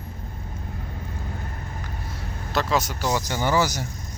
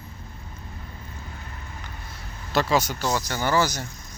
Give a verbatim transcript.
Така ситуація наразі.